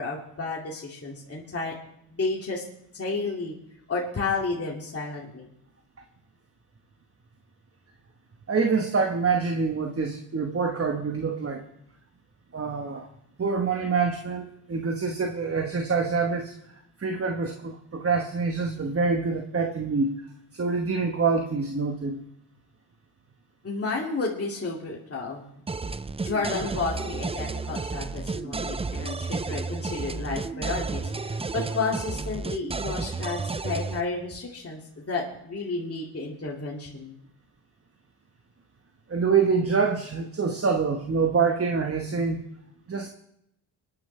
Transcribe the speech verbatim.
of bad decisions and ti- they just tally or tally them silently. I even start imagining what this report card would look like. Uh, Poor money management, inconsistent exercise habits, frequent pros- procrastinations, but very good at petting me. So redeeming qualities noted. Mine would be so brutal. Jordan bought me a technical job this morning and should reconsider life priorities, but consistently ignores God's dietary restrictions that really need the intervention. And the way they judge, it's so subtle. No barking or hissing, just